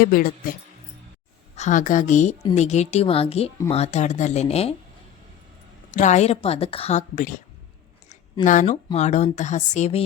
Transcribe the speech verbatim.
ಬೀಳುತ್ತೆ. ಹಾಗಾಗಿ ನೆಗೆಟಿವ್ ಆಗಿ ಮಾತಾಡ್ದಲ್ಲೇ ರಾಯರ ಪಾದಕ್ಕೆ ಹಾಕಿಬಿಡಿ. ನಾನು ಮಾಡೋಂತಹ ಸೇವೆ